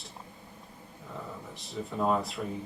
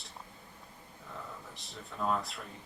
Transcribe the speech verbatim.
Uh, let's do for an I O three